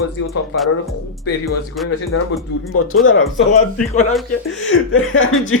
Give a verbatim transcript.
بازی اتاق فرار خوب بری بازی کنی، قشنگ دارم با دوربین با تو دارم صحبت میکنم که همینجوری